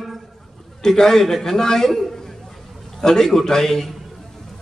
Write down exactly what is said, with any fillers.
Tikai rekenain, tadi kutai